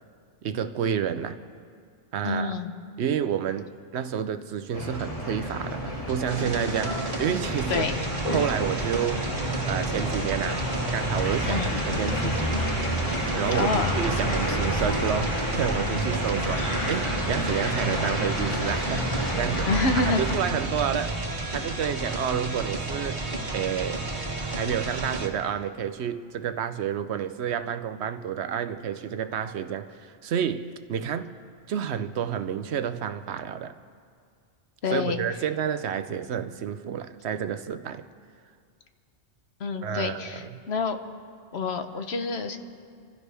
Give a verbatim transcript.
一个贵人呐、啊，啊，因为我们那时候的资讯是很匮乏的，不像现在这样。因为其实对，后来我就呃前几年啊，刚好我又想起这件事情，然后我就去哦，小红书 search 咯，所以我就去搜索，诶，这样怎样才能当飞机师啊？这样子啊，就出来很多了的，他就跟你讲哦，如果你是诶还没有上大学的啊，你可以去这个大学；如果你是要半工半读的啊，你可以去这个大学这样。所以你看，就很多很明确的方法了的。所以我觉得对。现在的小孩子也是很幸福了，在这个时代。嗯，对，呃，然后我我觉得。